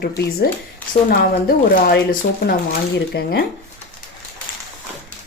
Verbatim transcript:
Rupees. So நான் வந்து ஒரு ஆறு ஏழு சோப்பு நான் வாங்கியிருக்கேங்க.